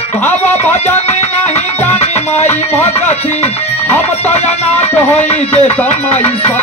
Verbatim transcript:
भाव भजन नहीं जानी माई भगती हम तो अनाथ होई दे माई।